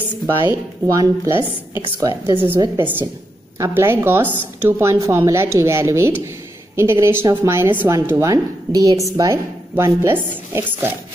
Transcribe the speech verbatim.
by one plus x square. This is your question. Apply Gauss two-point formula to evaluate integration of minus one to one dx by one plus x square.